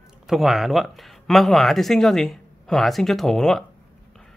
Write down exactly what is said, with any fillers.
thuộc hỏa đúng không ạ? Mà hỏa thì sinh cho gì? Hỏa sinh cho thổ đúng không ạ?